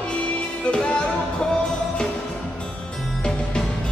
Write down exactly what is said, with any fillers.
The battle call.